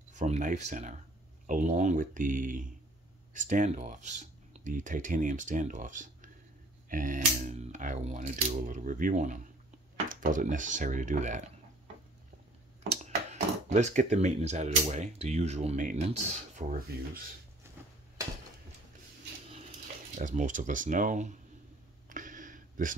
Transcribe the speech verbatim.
from Knife Center, along with the standoffs, the titanium standoffs, and I want to do a little review on them. Felt it necessary to do that. Let's get the maintenance out of the way, the usual maintenance for reviews. As most of us know, this